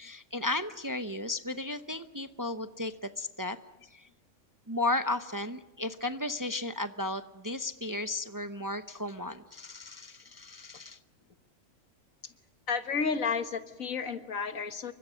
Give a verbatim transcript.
And I'm curious whether you think people would take that step more often if conversation about these fears were more common. Ever realized that fear and pride are so